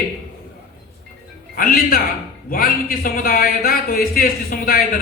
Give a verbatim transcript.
ಅಲ್ಲಿಂದ ವಾಲ್ಮೀಕಿ ಸಮುದಾಯದ ಅಥವಾ ಎಸ್ ಸಿ ಎಸ್ ಟಿ ಸಮುದಾಯದ